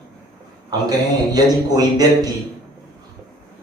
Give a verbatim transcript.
हम कहें यदि कोई व्यक्ति